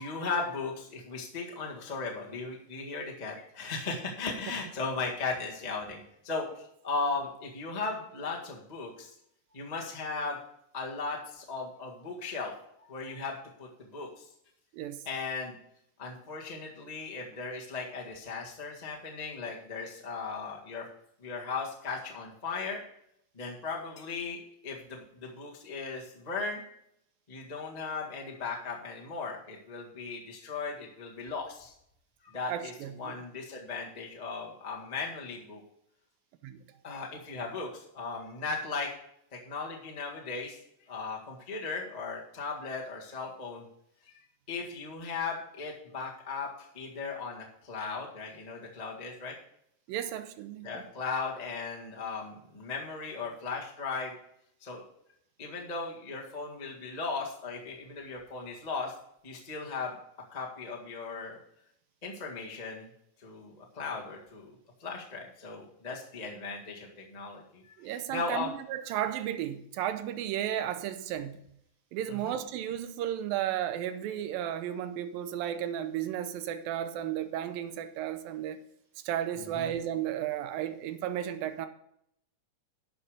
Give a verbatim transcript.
you have books. If we stick on, sorry about. Do you, do you hear the cat? So my cat is shouting. So um, if you have lots of books, you must have a lots of a bookshelf where you have to put the books. Yes. And unfortunately, if there is like a disaster is happening, like there's uh your your house catch on fire, then probably if the the books is burned, you don't have any backup anymore. It will be destroyed. It will be lost. That is Absolutely. one disadvantage of a manually book. Uh, if you have books, um, not like technology nowadays, uh, computer or tablet or cell phone, if you have it back up either on a cloud, right? You know the cloud is, right? Yes, absolutely. The cloud and um, memory or flash drive. So even though your phone will be lost, or even, even though your phone is lost, you still have a copy of your information to a cloud or to a flash drive. So that's the advantage of technology. Yes, and Now, coming um, to the ChatGPT, ChatGPT A I assistant, it is mhm, most useful in the every uh, human peoples like in the business sectors and the banking sectors and the studies mhm. wise and uh, I- information technology